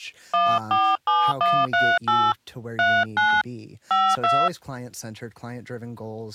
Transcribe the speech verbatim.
Um, how can we get you to where you need to be? So it's always client-centered, client-driven goals.